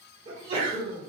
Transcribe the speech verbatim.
(no speech)